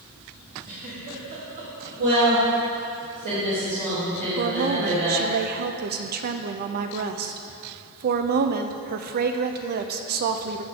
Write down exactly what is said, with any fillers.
Well, said Missus Wilmington. For a moment, she lay helpless and trembling on my breast. For a moment, her fragrant lips softly